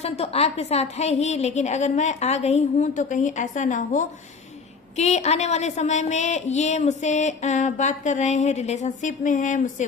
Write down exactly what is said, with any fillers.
तो आपके साथ है ही, लेकिन अगर मैं आ गई हूँ तो कहीं ऐसा ना हो कि आने वाले समय में ये मुझसे बात कर रहे हैं, रिलेशनशिप में है, मुझसे